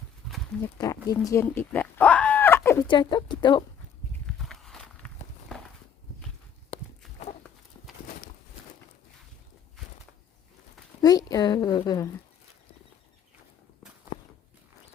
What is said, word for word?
บรรยากาศเย็นๆอีกแล้วว้ายไปใจตกกี่ตกเฮ้ยเออ